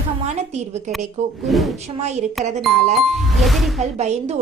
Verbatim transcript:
தீர்வு கிடைக்கும். குரு உச்சமாய் இருக்கிறதுனால எதிரிகள் பயந்து